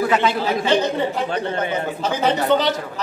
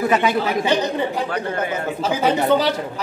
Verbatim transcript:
Thank you, thank you, thank you. Thank you so much.